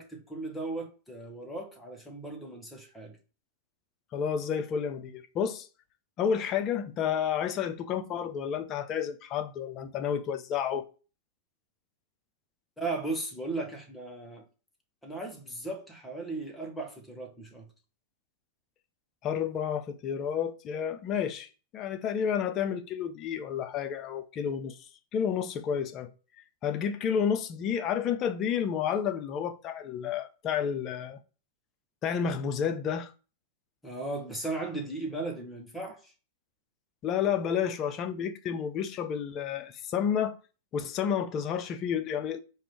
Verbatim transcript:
اكتب كل دوت وراك علشان برضو ما انساش حاجه. خلاص زي الفل يا مدير. بص، اول حاجه انت عايز، انتوا كام فرد؟ ولا انت هتعزم حد ولا انت ناوي توزعه؟ لا بص بقول لك احنا، انا عايز بالظبط حوالي اربع فطيرات مش اكتر. اربع فطيرات يا ماشي، يعني تقريبا هتعمل كيلو دقيق ولا حاجه، او كيلو ونص. كيلو ونص كويس قوي. هتجيب كيلو ونص دقيق. عارف انت الدقيق المعلب اللي هو بتاع ال بتاع ال بتاع المخبوزات ده؟ اه بس انا عندي دقيق بلدي ما ينفعش. لا لا بلاش، عشان بيكتم وبيشرب ال- السمنة، والسمنة ما بتظهرش فيه يعني.